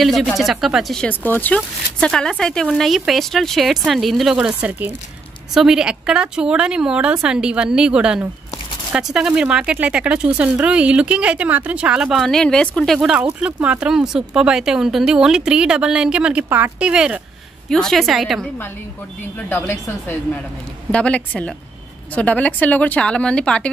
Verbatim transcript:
చూపించి చక్కగా పర్చేస్ చేసుకోవచ్చు. సో కలర్స్ అయితే ఉన్నాయి, పేస్టల్ షేడ్స్ అండి ఇందులో కూడా వచ్చరికి. సో మీరు ఎక్కడ చూడని మోడల్స్ అండి ఇవన్నీ కూడాను. ఖచ్చితంగా మీరు మార్కెట్లో అయితే ఎక్కడ చూసుండ్రు. ఈ లుకింగ్ అయితే మాత్రం చాలా బాగున్నాయి అండ్ వేసుకుంటే కూడా అవుట్లుక్ మాత్రం సూపర్ అయితే ఉంటుంది. ఓన్లీ త్రీ డబల్ నైన్ కే మనకి పార్టీ వేర్ యూస్ చేసే ఐటమ్. మళ్ళీ ఇంకోటి దీంట్లో double XL size madam, double XL. So double XL లో కూడా చాలా మంది పార్టీ